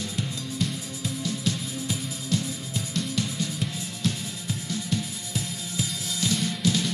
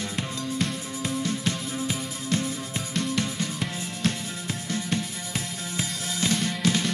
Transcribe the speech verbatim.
(no speech)